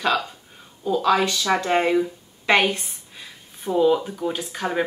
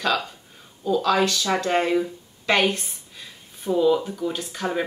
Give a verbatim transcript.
makeup or eyeshadow base for the gorgeous colour in